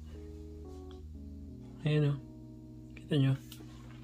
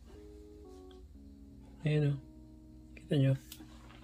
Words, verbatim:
Ayan o. Kita nyo.